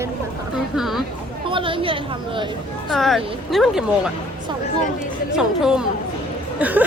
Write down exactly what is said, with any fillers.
อือหือเพราะว่าเราไม่มีอะไรทำเลยใช่นี่มันกี่โมงอะสองทุ่มสองทุ่ม